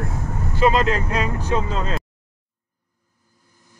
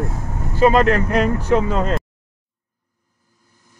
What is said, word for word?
Some of them hang, some no hang.